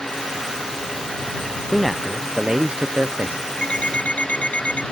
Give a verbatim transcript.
Soon after, the ladies took their places.